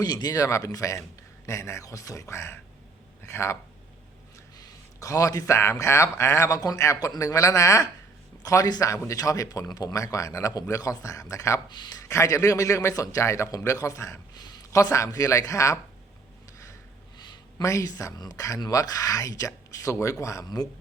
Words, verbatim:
ผู้หญิงที่จะมาเป็นแฟนในอนาคตสวยกว่านะครับข้อที่สามครับอ่าบางคนแอบกดหนึ่งไว้แล้วนะข้อที่สามคุณจะชอบเหตุผลของผมมากกว่านะแล้วผมเลือกข้อสามนะครับใครจะเลือกไม่เลือกไม่สนใจแต่ผมเลือกข้อสามข้อสามคืออะไรครับไม่สำคัญว่าใครจะสวยกว่ามุก